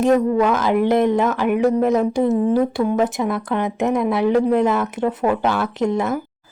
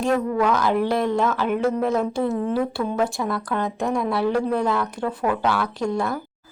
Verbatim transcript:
ಹೀಗೆ ಹೂವು ಅರಳೇ ಇಲ್ಲ. ಅರಳಿದ ಮೇಲಂತೂ ಇನ್ನೂ ತುಂಬ ಚೆನ್ನಾಗಿ ಕಾಣುತ್ತೆ. ನಾನು ಅರಳಿದ ಮೇಲೆ ಹಾಕಿರೋ ಫೋಟೋ ಹಾಕಿಲ್ಲ.